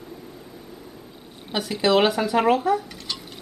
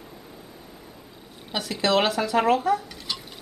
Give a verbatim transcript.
Así quedó la salsa roja.